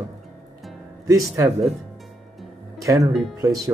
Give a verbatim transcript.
This tablet can replace your